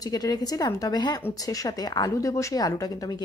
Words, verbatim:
কেটে রেখেছিলাম। তবে হ্যাঁ, উচ্ছের সাথে আলু দেবো, সেই আলুটা কিন্তু আমি